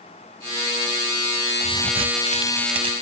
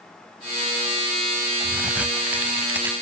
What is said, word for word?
(no speech)